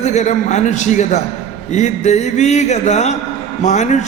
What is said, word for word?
തരം മാനുഷികത, ഈ ദൈവീകത മാനുഷ